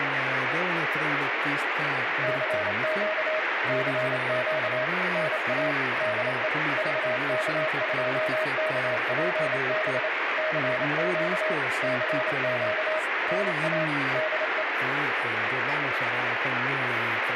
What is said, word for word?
Da una trombettista britannica di origine araba fu eh, pubblicato di recente per l'etichetta Europa dopo un nuovo disco, si intitola Polyhymnia e eh, Giordano sarà con noi